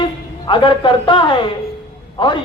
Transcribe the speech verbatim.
अगर करता है और